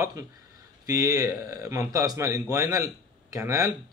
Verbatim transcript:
في منطقة اسمها الانجوينال كانال